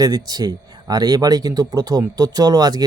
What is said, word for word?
দিচ্ছে। আর এবারেই কিন্তু প্রথম। তো চলো আজকে